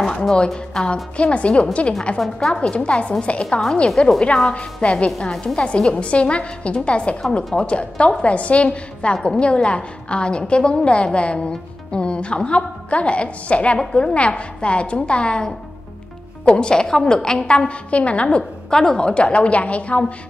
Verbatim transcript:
Mọi người à, khi mà sử dụng chiếc điện thoại iPhone Club thì chúng ta cũng sẽ có nhiều cái rủi ro về việc à, chúng ta sử dụng sim á, thì chúng ta sẽ không được hỗ trợ tốt về sim, và cũng như là à, những cái vấn đề về um, hỏng hóc có thể xảy ra bất cứ lúc nào, và chúng ta cũng sẽ không được an tâm khi mà nó được có được hỗ trợ lâu dài hay không.